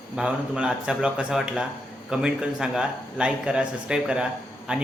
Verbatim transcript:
भावांनो, तुम्हाला आजचा ब्लॉग कसा वाटला कमेंट करून सांगा. लाईक करा, सबस्क्राईब करा.